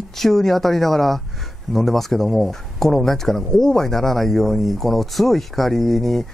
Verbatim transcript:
中に当たりながら飲んでますけども、この、なんていうかな、オーバーにならないように、この強い光に